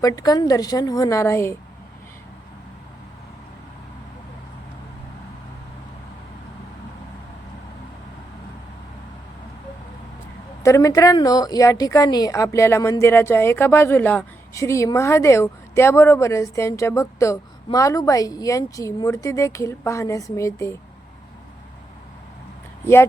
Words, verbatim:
पटकन दर्शन होणार आहे. तर मित्रांनो, या ठिकाणी आपल्याला मंदिराच्या एका बाजूला श्री महादेव त्याबरोबरच त्यांच्या भक्त मालूबाई यांची मूर्ती देखील पाहण्यास मिळते. या